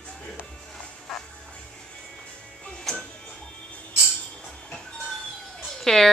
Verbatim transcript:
Care.